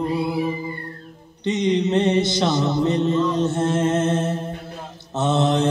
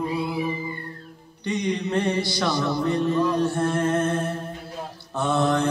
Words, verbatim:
में शामिल है। आया